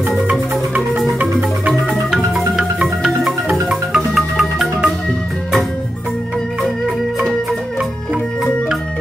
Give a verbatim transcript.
(no speech)